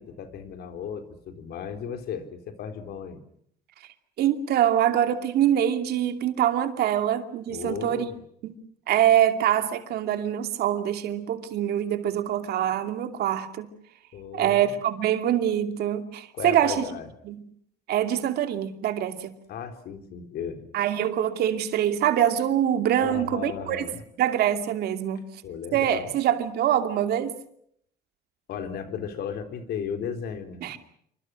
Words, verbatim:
tentar terminar outras e tudo mais. E você, o que você faz de bom aí? Então, agora eu terminei de pintar uma tela de Santorini. Oh, É, tá secando ali no sol, deixei um pouquinho e depois eu vou colocar lá no meu quarto. É, oh. ficou bem bonito. Qual é Você a gosta de, paisagem? é, de Santorini, da Grécia? Ah, sim, sim. Eu- Aí eu coloquei, misturei, sabe, azul, branco, bem Aham, cores aham. da Grécia mesmo. Pô, Você, você legal. já pintou alguma vez? Olha, na época da escola eu já pintei, eu desenho, né?